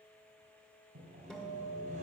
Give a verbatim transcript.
(no speech)